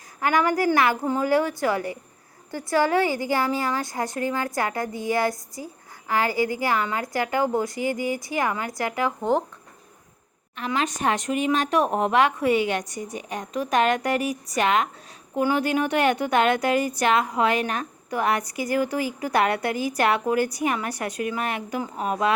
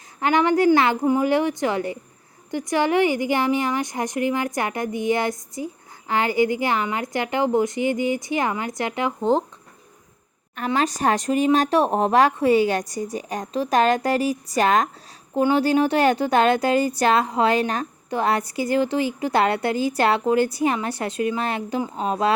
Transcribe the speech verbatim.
আর আমাদের না ঘুমোলেও চলে। তো চলো, এদিকে আমি আমার শাশুড়ি মার চাটা দিয়ে আসছি, আর এদিকে আমার চাটাও বসিয়ে দিয়েছি, আমার চাটা হোক। আমার শাশুড়ি মা তো অবাক হয়ে গেছে যে এত তাড়াতাড়ি চা, কোনো দিনও তো এত তাড়াতাড়ি চা হয় না। তো আজকে যেহেতু একটু তাড়াতাড়ি চা করেছি, আমার শাশুড়ি মা একদম অবাক।